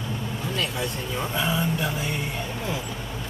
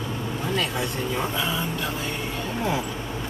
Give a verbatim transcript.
Maneja el señor. Ándale. ¿Cómo?